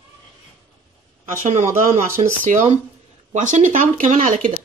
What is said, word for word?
عشان رمضان وعشان الصيام وعشان نتعود كمان على كده.